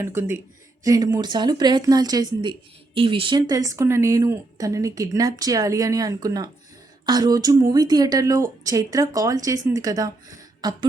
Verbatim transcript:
అనుకుంది. రెండు మూడు సార్లు ప్రయత్నాలు చేసింది. ఈ విషయం తెలుసుకున్న నేను తనని కిడ్నాప్ చేయాలి అని అనుకున్నా. ఆ రోజు మూవీ థియేటర్లో చైత్ర కాల్ చేసింది కదా, అప్పుడు